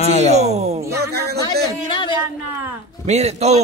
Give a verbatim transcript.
Mire, todo.